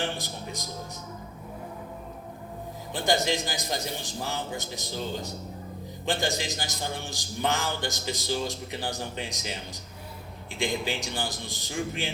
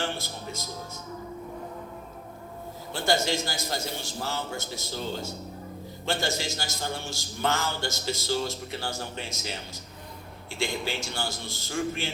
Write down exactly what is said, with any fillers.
com pessoas. Quantas vezes nós fazemos mal para as pessoas? Quantas vezes nós falamos mal das pessoas porque nós não conhecemos? E de repente nós nos surpreendemos